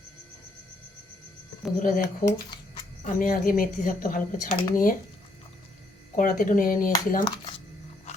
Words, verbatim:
বন্ধুরা দেখো, আমি আগে মেথি শাকটা ভালো করে ছাড়িয়ে নিয়ে কড়াতে একটু নেড়ে নিয়েছিলাম।